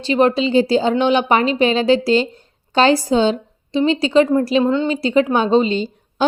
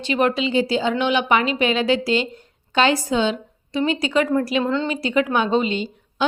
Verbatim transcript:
ची बॉटल घेते, अर्णवला पाणी प्यायला देते. काय सर, तुम्ही तिखट म्हटले म्हणून मी तिखट मागवली.